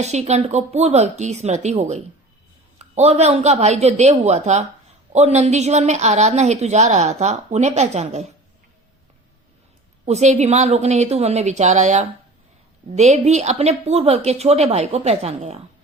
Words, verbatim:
शिखंड को पूर्व की स्मृति हो गई और वह उनका भाई जो देव हुआ था और नंदीश्वर में आराधना हेतु जा रहा था उन्हें पहचान गए। उसे विमान रोकने हेतु मन में विचार आया। देव भी अपने पूर्व के छोटे भाई को पहचान गया।